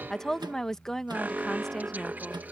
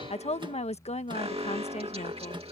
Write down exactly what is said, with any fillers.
I told him I was going on to Constantinople,